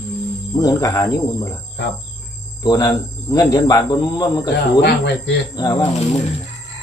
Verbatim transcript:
เหมือนกับหานิ้วมันมาละครับตัวนั้นเงินเหรียญบาทบนมันมันก็ศูนย์ว่างไว้เตี้ยว่างมันมึง